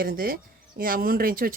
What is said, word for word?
இருந்து மூன்றரை இன்ச்சு வச்சு